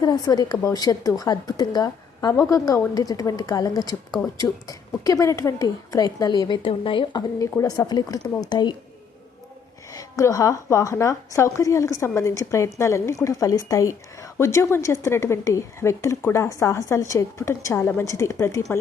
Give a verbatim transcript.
రాశి వారి యొక్క భవిష్యత్తు అద్భుతంగా అమోఘంగా ఉండేటటువంటి కాలంగా చెప్పుకోవచ్చు. ముఖ్యమైనటువంటి ప్రయత్నాలు ఏవైతే ఉన్నాయో అవన్నీ కూడా సఫలీకృతం అవుతాయి. గృహ వాహన సౌకర్యాలకు సంబంధించి ప్రయత్నాలన్నీ కూడా ఫలిస్తాయి. ఉద్యోగం చేస్తున్నటువంటి వ్యక్తులకు కూడా సాహసాలు చేయకపోవడం చాలా మంచిది. ప్రతి